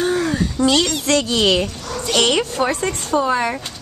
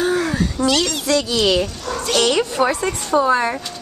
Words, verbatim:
Meet Ziggy, A four six four,